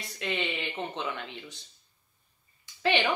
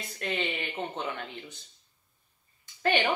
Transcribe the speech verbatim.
eh, con coronavirus. Pero